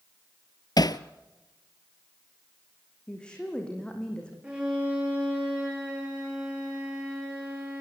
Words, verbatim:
You surely do not mean to...